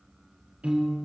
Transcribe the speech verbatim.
(no speech)